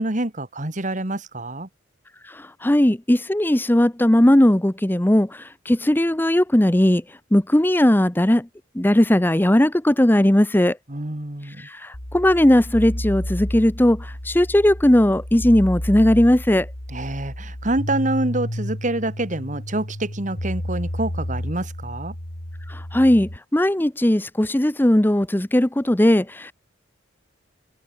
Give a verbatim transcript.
の変化を感じられますか？はい、椅子に座ったままの動きでも血流が良くなり、むくみやだらだるさが和らぐことがあります。うーん。こまめなストレッチを続けると集中力の維持にもつながります。ええ、簡単な運動を続けるだけでも長期的な健康に効果がありますか？はい、毎日少しずつ運動を続けることで